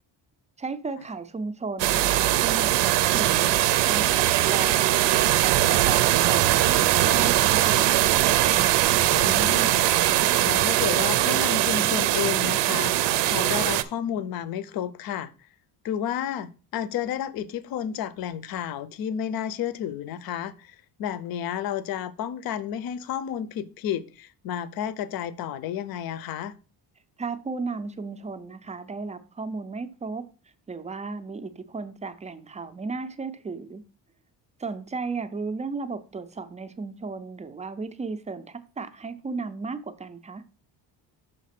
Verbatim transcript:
ใช้เครือข่ายชุมชนนะคะเช่นในท้องถิ่นการจัดแสดงการประกาศข่าวสร้างความตื่นตัวในชุมชนแบบนี้นะคะถ้าเกิดว่าผู้นำชุมชนเองนะคะเขาได้รับข้อมูลมาไม่ครบค่ะหรือว่าอาจจะได้รับอิทธิพลจากแหล่งข่าวที่ไม่น่าเชื่อถือนะคะแบบเนี้ยเราจะป้องกันไม่ให้ข้อมูลผิดๆมาแพร่กระจายต่อได้ยังไงอะคะถ้าผู้นำชุมชนนะคะได้รับข้อมูลไม่ครบหรือว่ามีอิทธิพลจากแหล่งข่าวไม่น่าเชื่อถือสนใจอยากรู้เรื่องระบบตรวจสอบในชุมชนหรือว่าวิธีเสริมทักษะให้ผู้นำมากกว่ากันคะ